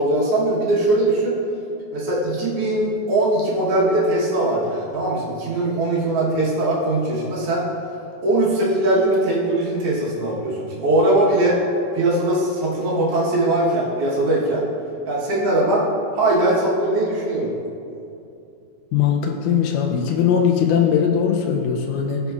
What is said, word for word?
olacağını. Bir de şöyle düşün. Mesela iki bin on iki model bir de Tesla var yani. Tamam mı? iki bin on iki model Tesla var, on üç yaşında. Sen on üç sene ileride teknolojinin Tesla'sını alıyorsun. Şimdi o araba bile piyasada satılma potansiyeli varken, piyasadayken. Yani senin araban haydi haydi satılır diye düşünüyorum. Mantıklıymış abi. iki bin on ikiden beri doğru söylüyorsun. Hani